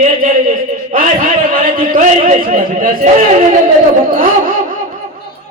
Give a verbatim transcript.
એ ચાલે આ મારાથી કઈ રીતે થશે?